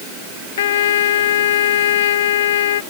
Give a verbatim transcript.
(no speech)